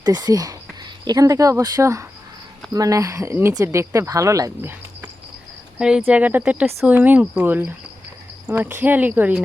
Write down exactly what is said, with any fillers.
দেখতেছি এখান থেকে অবশ্য মানে নিচে দেখতে ভালো লাগবে। আর এই জায়গাটাতে একটা সুইমিং পুল আমরা খেয়ালই করি না।